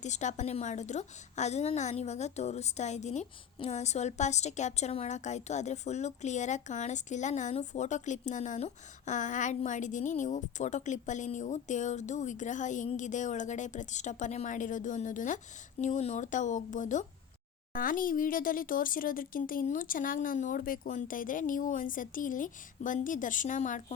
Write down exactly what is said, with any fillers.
ಪ್ರತಿಷ್ಠಾಪನೆ ಮಾಡಿದ್ರು ಅದನ್ನು ನಾನಿವಾಗ ತೋರಿಸ್ತಾ ಇದ್ದೀನಿ. ಸ್ವಲ್ಪ ಅಷ್ಟೇ ಕ್ಯಾಪ್ಚರ್ ಮಾಡೋಕ್ಕಾಯಿತು, ಆದರೆ ಫುಲ್ಲು ಕ್ಲಿಯರಾಗಿ ಕಾಣಿಸ್ಲಿಲ್ಲ. ನಾನು ಫೋಟೋ ಕ್ಲಿಪ್ನ ನಾನು ಆ್ಯಡ್ ಮಾಡಿದ್ದೀನಿ. ನೀವು ಫೋಟೋ ಕ್ಲಿಪ್ಪಲ್ಲಿ ನೀವು ದೇವ್ರದ್ದು ವಿಗ್ರಹ ಹೆಂಗಿದೆ ಒಳಗಡೆ ಪ್ರತಿಷ್ಠಾಪನೆ ಮಾಡಿರೋದು ಅನ್ನೋದನ್ನು ನೀವು ನೋಡ್ತಾ ಹೋಗ್ಬೋದು. ನಾನು ಈ ವಿಡಿಯೋದಲ್ಲಿ ತೋರಿಸಿರೋದಕ್ಕಿಂತ ಇನ್ನೂ ಚೆನ್ನಾಗಿ ನಾನು ನೋಡಬೇಕು ಅಂತ ಇದ್ದರೆ ನೀವು ಒಂದು ಸತಿ ಇಲ್ಲಿ ಬಂದು ದರ್ಶನ ಮಾಡ್ಕೊಂಡು